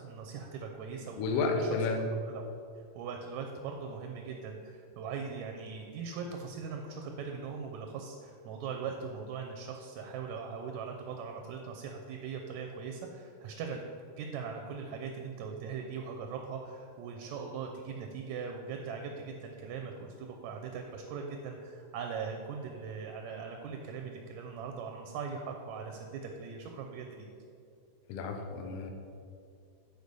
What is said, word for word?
النصيحة تبقى كويسة والوقت وشايف إن كمان. ووقت الوقت برضه مهم جدًا، وعايز يعني دي شوية تفاصيل أنا ما كنتش واخد بالي منهم، وبالأخص موضوع الوقت وموضوع إن الشخص أحاول أعوّده على قد ما أقدر على طريقة نصيحة دي بيّا بطريقة كويسة، هاشتغل جدًا على كل الحاجات اللي أنت قُلتها لي دي وهاجرّبها، وإن شاء الله تجيب نتيجة، وبجد عجبني جدًا كلامك وأسلوبك وقعدتك، باشكرك جدًا على كل ال على على كل الكلام اللي اتكلمناه النهارده وعلى نصايحك وعلى سدِّتك ليّا، شكرًا بجد ليك. العفو، أنا